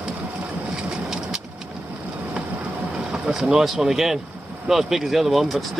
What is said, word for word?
That's a nice one again. Not as big as the other one, but still.